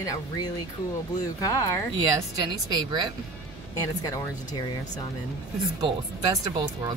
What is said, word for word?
A really cool blue car. Yes, Jenny's favorite. And it's got orange interior, so I'm in. This is both. Best of both worlds.